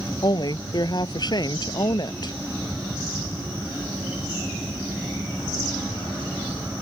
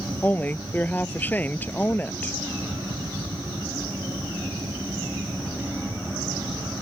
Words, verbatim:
only they're half ashamed to own it.